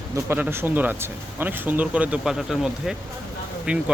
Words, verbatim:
দোপাট্টাটা সুন্দর আছে, অনেক সুন্দর করে দোপাট্টাটার মধ্যে প্রিন্ট